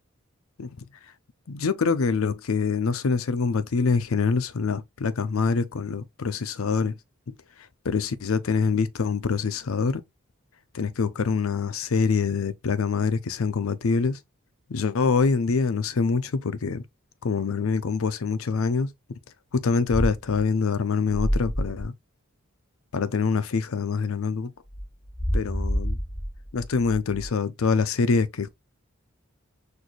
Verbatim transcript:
Yo creo que lo que no suelen ser compatibles en general son las placas madres con los procesadores. Pero si ya tenés en vista un procesador, tenés que buscar una serie de placas madres que sean compatibles. Yo hoy en día no sé mucho porque como me armé mi compu hace muchos años, justamente ahora estaba viendo de armarme otra para, para tener una fija además de la notebook. Pero no estoy muy actualizado. Todas las series que